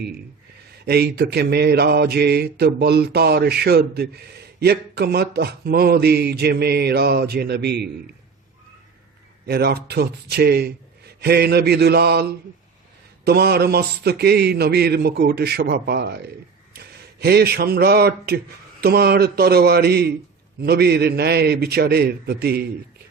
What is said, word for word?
এই তো কে मेराजे तो बलतार शुद्ध यकमत अहमदी जे मेराजे नबी। এর অর্থ হচ্ছে, হে নবী দুলাল, তোমার মস্তকেই নবীর মুকুট শোভা পায়। হে সম্রাট, তোমার তরবারি নবীর ন্যায় বিচারের প্রতীক।